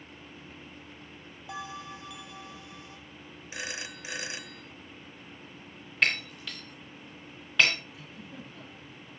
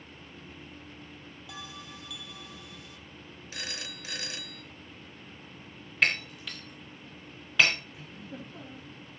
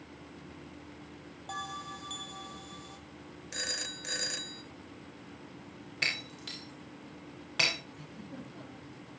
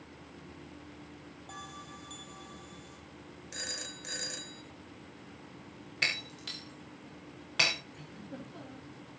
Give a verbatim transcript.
(no speech)